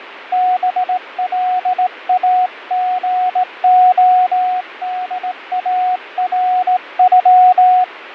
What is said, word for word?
(no speech)